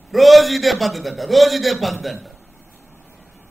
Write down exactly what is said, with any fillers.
రోజు ఇదే పద్ధతి అంట రోజు ఇదే పద్ధతి అంట